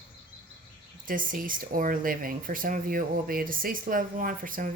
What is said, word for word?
deceased or living. For some of you, it will be a deceased loved one. For some of